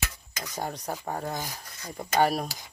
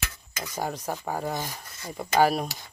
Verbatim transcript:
pasarsa para ay paano